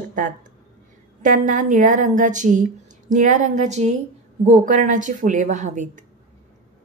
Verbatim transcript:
शकतात. त्यांना निळ्या रंगाची निळ्या रंगाची गोकर्णाची फुले वाहावीत.